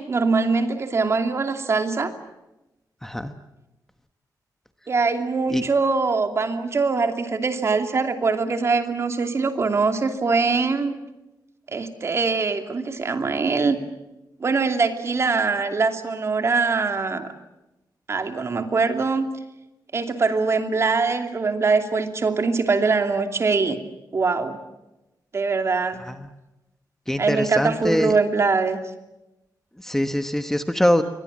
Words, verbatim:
normalmente que se llama Viva la Salsa, Ajá. que hay Y mucho, van muchos artistas de salsa. Recuerdo que esa vez, no sé si lo conoce, fue este, ¿cómo es que se llama él? Bueno, el de aquí, la, la Sonora, algo, no me acuerdo. Este fue Rubén Blades. Rubén Blades fue el show principal de la noche y wow, de verdad. ah, qué A mí me encanta full Rubén interesante. Blades. Sí, sí, sí, sí, he escuchado